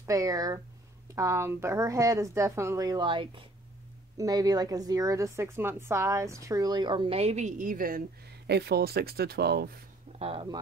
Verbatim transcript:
fair, um, but her head is definitely like maybe like a zero to six month size, truly, or maybe even a full six to twelve uh, months.